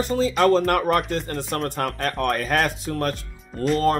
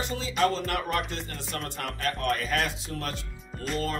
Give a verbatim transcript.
Personally, I will not rock this in the summertime at all. It has too much warm